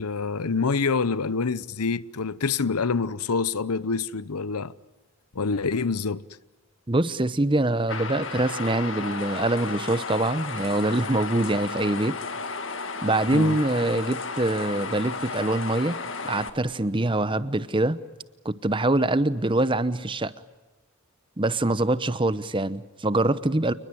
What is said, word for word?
المية ولا بألوان الزيت ولا بترسم بالقلم الرصاص أبيض وأسود ولا ولا إيه بالظبط؟ بص يا سيدي، انا بدات رسم يعني بالقلم الرصاص طبعا، يعني هو ده اللي موجود يعني في اي بيت. بعدين اه. آه، جبت آه، باليتة الوان ميه، قعدت ارسم بيها وهبل كده. كنت بحاول اقلد برواز عندي في الشقه، بس ما ظبطش خالص يعني، فجربت اجيب